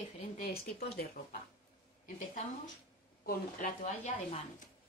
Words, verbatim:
Diferentes tipos de ropa. Empezamos con la toalla de mano.